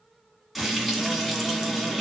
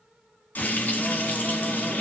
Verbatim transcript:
(no speech)